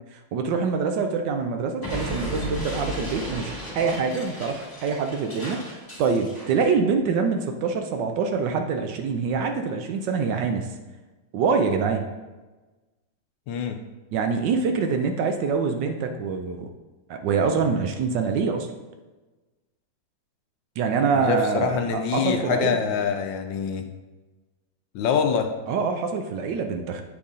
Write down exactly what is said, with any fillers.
وبتروح المدرسه وترجع من المدرسه، تخلص المدرسه تفضل قاعده في البيت مش اي حاجه، ما تعرفش اي حد في الدنيا. طيب تلاقي البنت ده من ستاشر سبعتاشر لحد ال عشرين، هي عدت ال عشرين سنه هي عانس. واي يا جدعان؟ امم يعني ايه فكره ان انت عايز تجوز بنتك و... وهي اصغر من عشرين سنه؟ ليه اصلا؟ يعني انا شايف الصراحه ان حصل دي في حاجه العيله. آه، يعني لا والله. اه اه حصل في العيله بنت